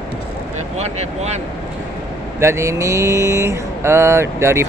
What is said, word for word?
F satu F satu. Dan ini uh, dari